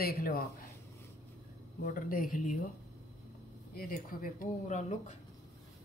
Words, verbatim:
देख लो आप, बॉर्डर देख लियो, ये देखो बे पूरा लुक